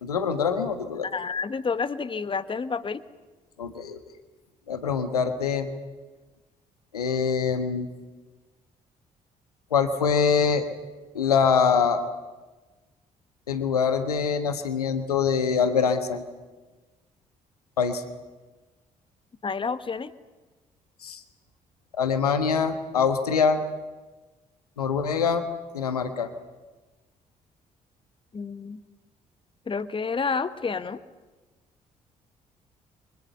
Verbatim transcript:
¿Me toca preguntar a mí o te toca a ti? Ah, te toca si te equivocaste en el papel. Ok, ok. Voy a preguntarte, eh, ¿cuál fue la, el lugar de nacimiento de Albert Einstein? País. Ahí las opciones. Alemania, Austria, Noruega, Dinamarca. Mm, Creo que era Austria, ¿no?